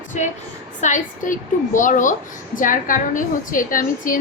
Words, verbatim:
সাইজটা একটু বড়, যার কারণে হচ্ছে এটা আমি চেঞ্জ